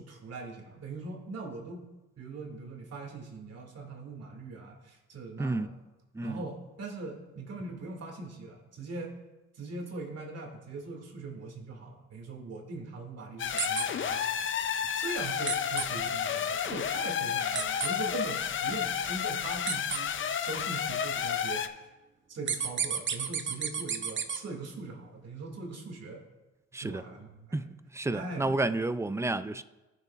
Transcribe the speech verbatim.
图来的讲，等于说，那我都，比如说你，比如说你发个信息，你要算它的误码率啊，这那的，嗯、然后，但是你根本就不用发信息了，直接直接做一个 MATLAB， 直接做一个数学模型就好了。等于说我定它的误码率是百分之多少，这样做就可以这个太可以了，所以说根本不用真正发信息、收信息这些这个操作，等于说直接做一个测一个数就好了，等于说做一个数学。是的。是的，那我感觉我们俩就是